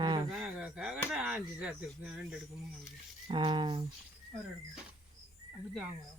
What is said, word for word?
ஆ